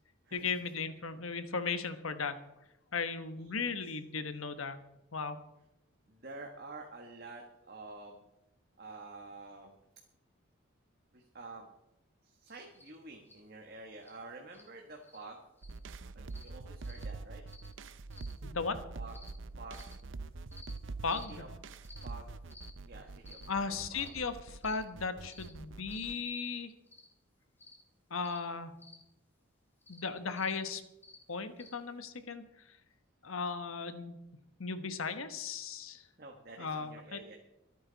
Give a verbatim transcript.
You gave me the inform- information for that. I really didn't know that. Wow. There are a lot of uh, vis- um, sight viewing in your area. Uh, remember the fog? Uh, You always heard that, right? The what? Fog, fog, city Fog? of fog. Yeah, city of A fog. city of fog that should be uh the the highest point, if I'm not mistaken. Uh, New Visayas. No, that is in your Uh, I, area.